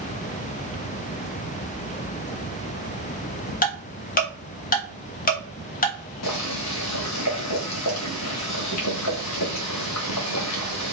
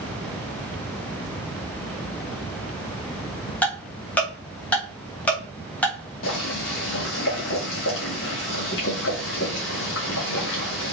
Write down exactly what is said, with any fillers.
(no speech)